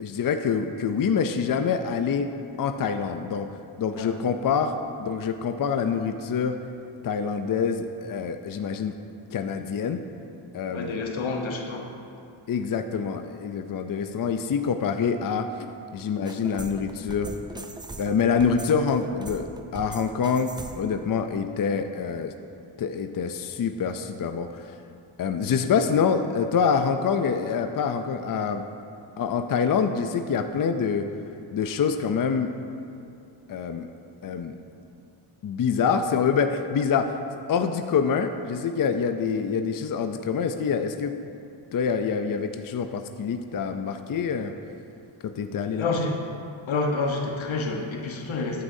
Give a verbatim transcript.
Je dirais que, que oui, mais je ne suis jamais allé en Thaïlande. Donc, donc, je compare, donc je compare la nourriture thaïlandaise, euh, j'imagine, canadienne. Euh, ouais, des restaurants de chez toi. Exactement, exactement. Des restaurants ici comparés à, j'imagine, la nourriture. Euh, mais la nourriture à Hong Kong, honnêtement, était, euh, était super, super bon. Euh, je ne sais pas, sinon, toi à Hong Kong, euh, pas à Hong Kong, à, en, en Thaïlande, je sais qu'il y a plein de, de choses quand même euh, euh, bizarres, si on veut, ben, bizarres, hors du commun. Je sais qu'il y, y, y a des choses hors du commun. Est-ce qu'il y a, est-ce que toi, il y, y, y avait quelque chose en particulier qui t'a marqué euh, quand tu étais allé là? Alors, j'étais, alors, alors, j'étais très jeune, et puis surtout, on est resté